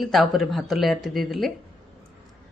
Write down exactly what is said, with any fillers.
ता ऊपर भात लेयर टी दे देले